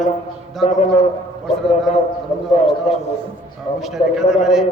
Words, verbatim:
دا وسره دا زموږ استاد مشترکه ده